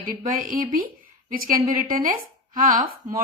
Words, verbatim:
divided by A B, which can be written as half mod